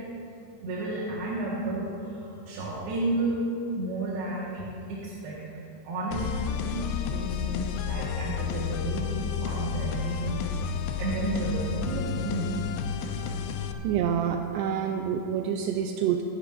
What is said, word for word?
we will end up uh, shopping more than it expect. Honestly, it seems like another really fast and adventurous. Yeah, and what you said is true.